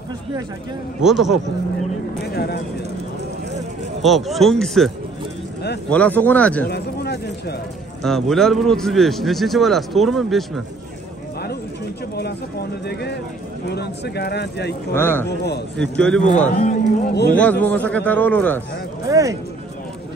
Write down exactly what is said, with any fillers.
Bo'ldi, xo'p. Xo'p, so'nggisi. Bolasi qo'naji. Bolasi qo'naji inshaalloh. Ha, bo'lar bir o'ttiz besh. Nechinchi bolasi? to'g'rimi, beshmi? Mani uchinchi bolasi qonidagi, to'rtinchisi garantiya ikki oylik bo'g'oz. ikki oylik bo'g'oz. Bo'g'oz bo'lmasa qaytarib olaverasiz. Hey!